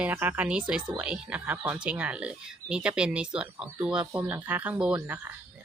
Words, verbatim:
นะคะคันนี้สวยๆนะคะพร้อมใช้งานเลยนี่จะเป็นในส่วนของตัวพรมหลังคาข้างบนนะคะ